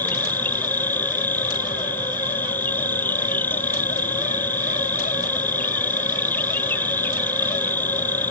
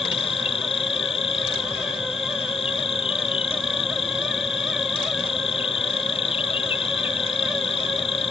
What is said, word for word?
(no speech)